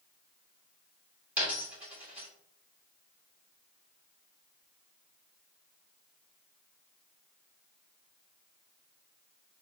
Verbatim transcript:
(no speech)